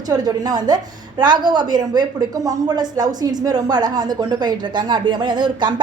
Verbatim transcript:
ஒரு ஜோடினா வந்து ராகவ் அபி ரொம்பவே பிடிக்கும். மங்குலஸ் லவ் சீன்ஸுமே ரொம்ப அழகாக வந்து கொண்டு போயிட்டு இருக்காங்க அப்படின்ற மாதிரி வந்து ஒரு கம்பேர்